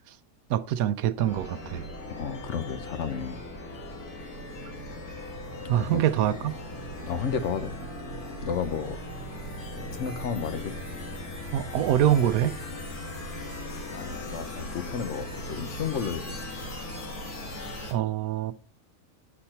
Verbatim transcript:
나쁘지 않게 했던 것 같아. 어, 그러게, 잘하네. 아, 한 개 더 할까? 어, 한 개 더 하자. 너가 뭐 생각하면 말해줘. 어, 어, 어려운 거를 해? 아, 나 못하는 거 같아. 좀 쉬운 걸로 해. 어,